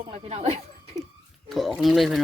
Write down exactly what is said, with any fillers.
เลยพี่น้องเอ้ยโถกเลย